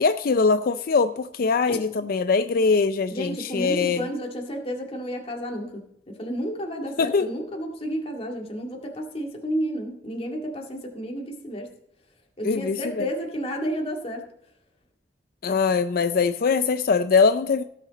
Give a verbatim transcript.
E aquilo, ela confiou, porque, ah, ele também é da igreja, a Gente, com gente vinte e cinco é. anos eu tinha certeza que eu não ia casar nunca. Eu falei, nunca vai dar certo, eu nunca vou conseguir casar, gente. Eu não vou ter paciência com ninguém, não. Ninguém vai ter paciência comigo e vice-versa. Eu E tinha vice-versa. certeza que nada ia dar certo. Ai, mas aí foi essa a história dela, não teve